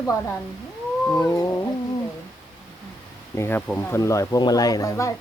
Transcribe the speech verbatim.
บ่อนันโอ้นี่ครับผมเพิ่นลอยพวงมาลัยนะครับ